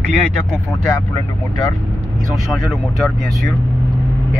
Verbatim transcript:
Le client était confronté à un problème de moteur. Ils ont changé le moteur, bien sûr. Et